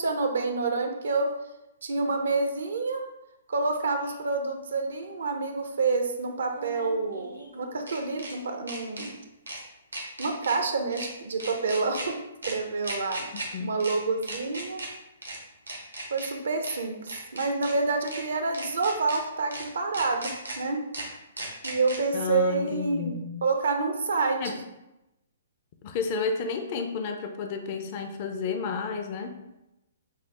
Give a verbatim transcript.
Funcionou bem em Noronha porque eu tinha uma mesinha, colocava os produtos ali, um amigo fez num papel, uma cartolina, num, uma caixa mesmo de papelão, escreveu lá uma logozinha. Foi super simples, mas na verdade eu queria era desovar o que está aqui parado, né? E eu pensei ah, em colocar num site. É, porque você não vai ter nem tempo, né, para poder pensar em fazer mais, né?